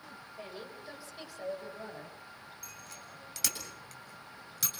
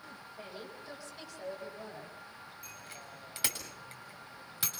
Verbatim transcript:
Benny, don't speak so of your brother.